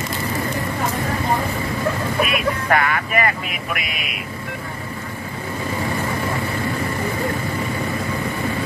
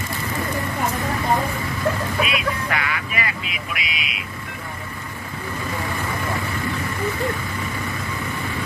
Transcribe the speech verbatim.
ยี่สิบสามแยกมีนบุรี